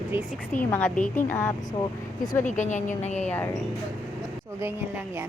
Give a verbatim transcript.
three sixty, mga dating app. So, usually ganyan yung nangyayari. So, ganyan lang yan.